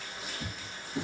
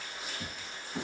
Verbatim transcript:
(no speech)